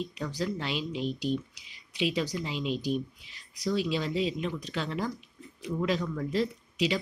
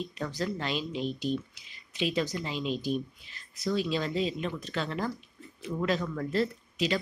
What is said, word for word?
eight thousand nine eighty three thousand nine eighty so இங்கே வந்து என்ன கொடுத்துருக்காங்கன்னா ஊடகம் வந்து திட